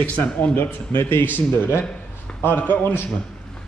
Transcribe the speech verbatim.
seksen on dört. M T X'in de öyle. Arka on üç mü?